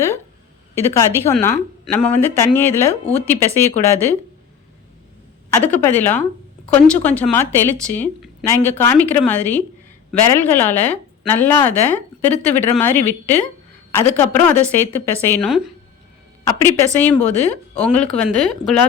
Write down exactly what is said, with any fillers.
இதுக்கு அதிகம் தான். நம்ம வந்து தண்ணியை இதில் ஊற்றி பிசையக்கூடாது. அதுக்கு பதிலாக கொஞ்சம் கொஞ்சமாக தெளித்து நான் இங்கே காமிக்கிற மாதிரி விரல்களால் நல்லா அதை பிரித்து விடுற மாதிரி விட்டு அதுக்கப்புறம் அதை சேர்த்து பிசையணும். அப்படி பிசையும் போது உங்களுக்கு வந்து குலாப்